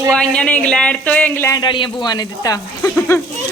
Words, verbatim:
ਆਈਆਂ ਨੇ ਇੰਗਲੈਂਡ ਤੋਂ, ਇੰਗਲੈਂਡ ਵਾਲੀਆਂ ਬੂਆ ਨੇ ਦਿੱਤਾ।